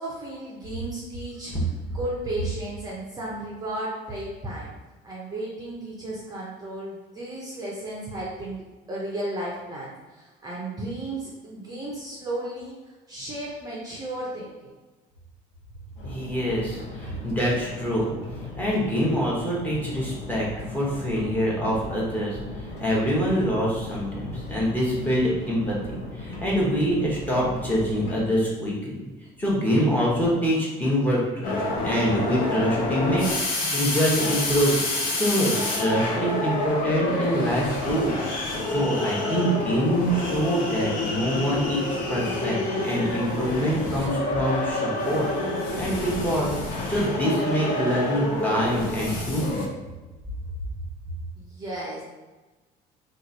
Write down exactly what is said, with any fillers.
I feel games teach good patience and some reward take time. And waiting teaches control. These lessons help in uh, real life plans. And dreams games slowly shape mature thinking. Yes, that's true. And game also teach respect for failure of others. Everyone lost sometimes, and this build empathy. And we stop judging others quickly. So game also teach teamwork trust, and we trust teammates, result improve. So trust is important in life too. So I think game show that no one is perfect, and improvement comes from support and effort. So this make learning kind and human. Yes,